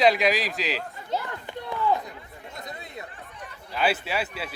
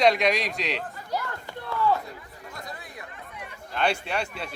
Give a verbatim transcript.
selge, Viimsi. hästi, hästi, hästi.